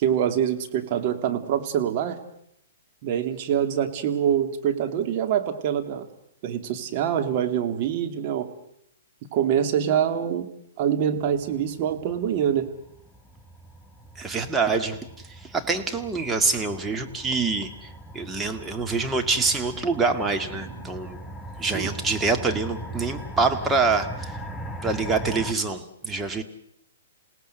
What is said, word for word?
que eu, às vezes o despertador está no próprio celular, daí a gente já desativa o despertador e já vai para a tela da, da rede social, já vai ver um vídeo, né? Ó, e começa já a alimentar esse vício logo pela manhã, né? É verdade. Até em que eu, assim, eu vejo que eu, lendo, eu não vejo notícia em outro lugar mais, né? Então já entro direto ali, não, nem paro para para ligar a televisão. Já vi